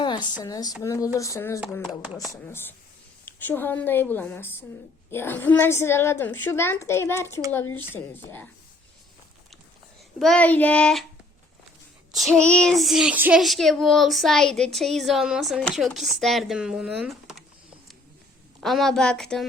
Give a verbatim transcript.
bulamazsınız. Bunu bulursunuz, bunu da bulursunuz. Şu Honda'yı bulamazsınız. Ya bunları sıraladım. Şu Bentley'i belki bulabilirsiniz ya. Böyle çeyiz, keşke bu olsaydı. Çeyiz olmasını çok isterdim bunun. Ama baktım